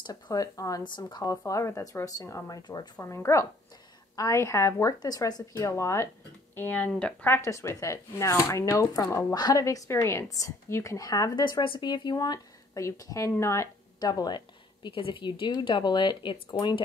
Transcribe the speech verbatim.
to put on some cauliflower that's roasting on my George Foreman grill. I have worked this recipe a lot and practiced with it. Now, I know from a lot of experience, you can have this recipe if you want, but you cannot double it, because if you do double it, it's going to